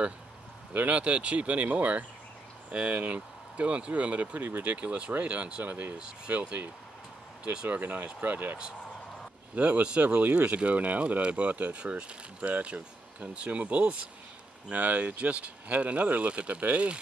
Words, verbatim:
They're not that cheap anymore, and going through them at a pretty ridiculous rate on some of these filthy, disorganized projects. That was several years ago now that I bought that first batch of consumables. Now I just had another look at the bay,